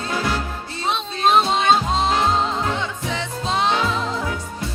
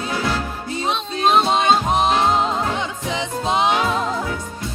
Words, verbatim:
You feel my heart says vals,